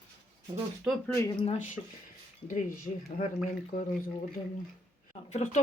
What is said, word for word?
Розтоплюємо наші дріжджі, гарненько розводимо.